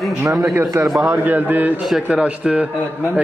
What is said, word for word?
Memleketler bahar geldi, çiçekler açtı. Evet,